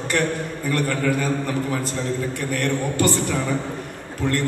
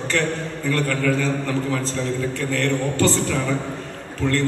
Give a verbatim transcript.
ഒക്കെ നിങ്ങൾ കണ്ടു കഴിഞ്ഞാൽ നമുക്ക് മനസ്സിലാവും ഇതിനൊക്കെ നേരെ ഓപ്പോസിറ്റാണ് പുള്ളി